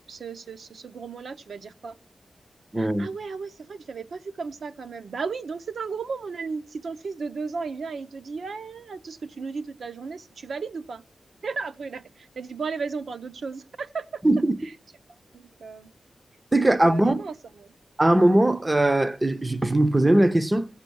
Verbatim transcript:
ce, ce, ce, ce gros mot-là, tu vas dire quoi? Mm. Ah ouais, ah ouais, c'est vrai que je l'avais pas vu comme ça quand même. Bah oui, donc c'est un gros mot, mon ami. Si ton fils de deux ans, il vient et il te dit ah, tout ce que tu nous dis toute la journée, tu valides ou pas? Après, il a, il a dit bon, allez, vas-y, on parle d'autre chose. euh, c'est qu'avant, à un moment, euh, je, je me posais même la question.